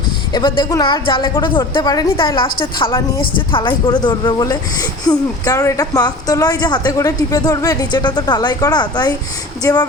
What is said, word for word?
এবার দেখুন আর জালে করে ধরতে পারেনি, তাই লাস্টে থালা নিয়ে এসছে থালাই করে ধরবে বলে, কারণ এটা মাখ তো নয় যে হাতে করে টিপে ধরবে, নিচেটা তো ঢালাই করা, তাই যেভাবে